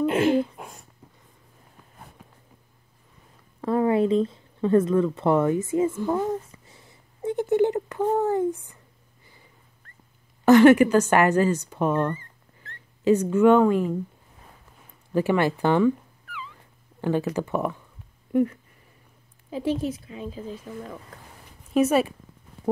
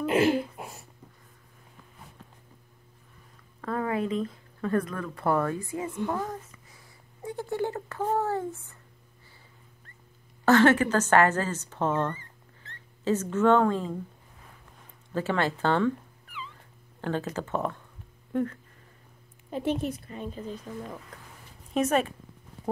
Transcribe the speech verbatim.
Alrighty. His little paw. You see his paws? Look at the little paws. Oh, look at the size of his paw. It's growing. Look at my thumb. And look at the paw. Ooh. I think he's crying because there's no milk. He's like...